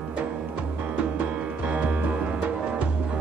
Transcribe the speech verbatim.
(no speech)